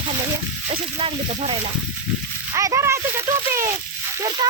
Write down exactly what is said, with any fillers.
खाल्लं हे तसेच लागले तर भरायला. आय धराय तुझ्या टोपी फिरता